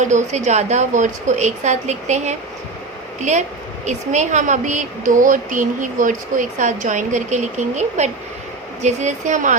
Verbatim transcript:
दो से ज़्यादा वर्ड्स को एक साथ लिखते हैं। क्लियर? इसमें हम अभी दो और तीन ही वर्ड्स को एक साथ ज्वाइन करके लिखेंगे, बट जैसे जैसे हम